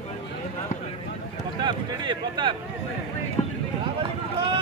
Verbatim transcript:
Protap, steady, Protap.